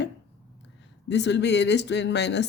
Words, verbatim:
This will be a raised to n minus